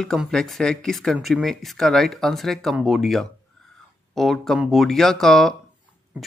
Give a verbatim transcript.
Complex है किस country में? इसका राइट आंसर है कंबोडिया। और कंबोडिया का